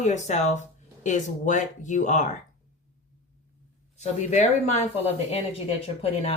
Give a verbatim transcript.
yourself is what you are. So be very mindful of the energy that you're putting out.